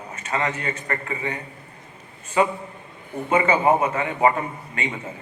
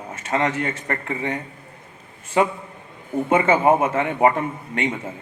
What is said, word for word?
अस्थाना जी expect कर रहे हैं, सब ऊपर का भाव बता रहे हैं, बॉटम नहीं बता रहे।